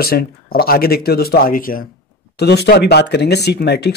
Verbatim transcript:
Percent. अब आगे देखते हो दोस्तों आगे क्या है। तो दोस्तों अभी बात करेंगे सीट मैट्रिक्स